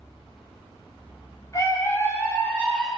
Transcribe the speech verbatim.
(no speech)